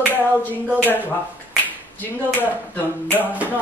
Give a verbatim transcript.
Jingle bell, jingle bell rock. Jingle bell, dun dun dun.